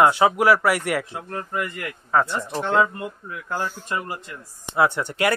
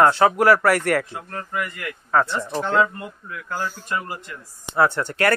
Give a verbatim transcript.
সবগুলোর প্রাইসই একই সবগুলোর প্রাইসই একই আচ্ছা ওকে কালার কালার পিকচারগুলো চেঞ্জ আচ্ছা আচ্ছা